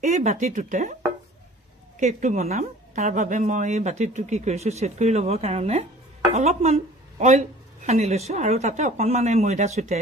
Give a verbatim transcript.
এই বাটিটোতে কেকটো বনাম তাৰ বাবে মই এই বাটিটো কি কৰিছো সেট কৰি লবৰ কাৰণে অলপমান অইল সানি লৈছো আৰু তাতে অকনমান ময়দা ছটিয়াই